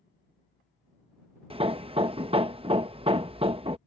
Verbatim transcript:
(no speech)